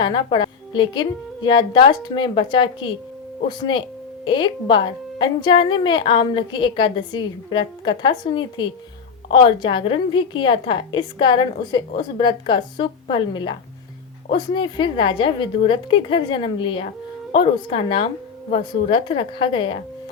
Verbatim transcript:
आना पड़ा, लेकिन याददाश्त में बचा कि उसने एक बार अनजाने में आमलकी एकादशी व्रत कथा सुनी थी और जागरण भी किया था। इस कारण उसे उस व्रत का सुख फल मिला। उसने फिर राजा विदुरथ के घर जन्म लिया और उसका नाम वसुरथ रखा गया।